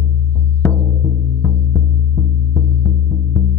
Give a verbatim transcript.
(no speech)